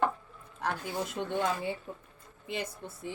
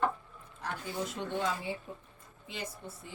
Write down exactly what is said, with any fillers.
আর দিব শুধু আমি একটু পেঁয়াজ কুচি,